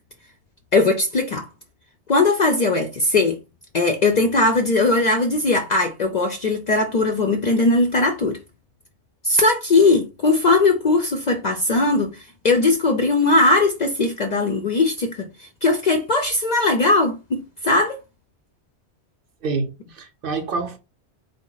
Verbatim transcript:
Eu vou te explicar. Quando eu fazia o U F C, é, eu tentava, de- eu olhava e dizia, ai, eu gosto de literatura, vou me prender na literatura. Só que, conforme o curso foi passando, eu descobri uma área específica da linguística que eu fiquei, poxa, isso não é legal, sabe? Sei. Aí qual?